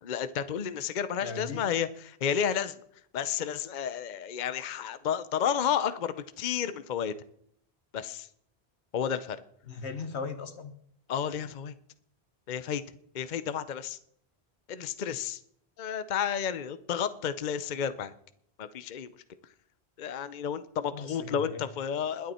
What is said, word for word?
لا انت هتقول لي ان السجاير ملهاش يعني لازمه، دي هي هي ليها لازمه، بس لازم يعني ح- ض- ضررها اكبر بكتير من فوائدها، بس هو ده الفرق. هي ليها فوائد اصلا؟ اه ليها فوائد، هي فايده، هي فايده واحده بس، الاسترس. آه، تع- يعني ضغطت تلاقي السجاير معاك، ما فيش اي مشكله. يعني لو انت هي مضغوط، لو السجاير انت يعني في